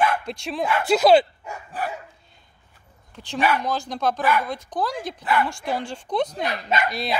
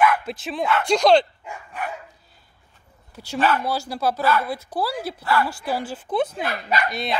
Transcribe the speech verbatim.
Почему? Тихо! Почему можно попробовать конги? Потому что он же вкусный, и